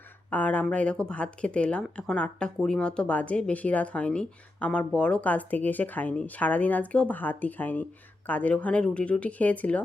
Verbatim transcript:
আর আমরা এই দেখো ভাত খেতে এলাম। এখন আটটা কুড়ি মতো বাজে, বেশি রাত হয়নি। আমার বড় কাজ থেকে এসে খায়নি, সারাদিন আজকেও ভাতই খায়নি, কাজের ওখানে রুটি টুটি খেয়েছিল।